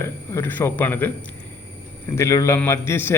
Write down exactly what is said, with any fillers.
ഒരു ഷോപ്പാണിത്. ഇതിലുള്ള മദ്യശാല